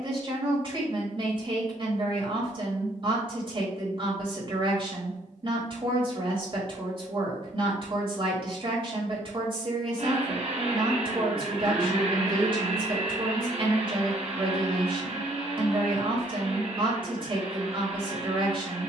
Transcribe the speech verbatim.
This general treatment may take, and very often ought to take, the opposite direction. Not towards rest, but towards work. Not towards light distraction, but towards serious effort. Not towards reduction of engagements, but towards energetic regulation. And very often ought to take the opposite direction.